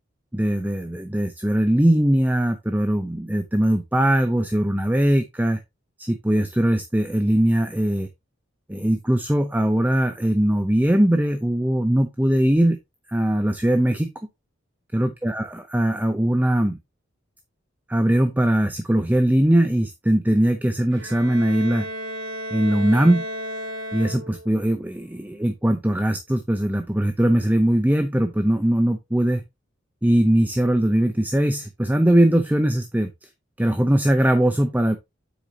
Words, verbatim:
de de de de estudiar en línea, pero era un el tema de un pago, si era una beca, si podía estudiar, este, en línea, eh, e incluso ahora en noviembre hubo no pude ir a la Ciudad de México, creo que a a a hubo una abrieron para psicología en línea y te tenía que hacer un examen ahí en la en la UNAM, y eso, pues, fue, eh, eh, en cuanto a gastos, pues, la colegiatura me salió muy bien, pero, pues, no no no pude. Inicia ahora el dos mil veintiséis, pues, ando viendo opciones, este, que a lo mejor no sea gravoso para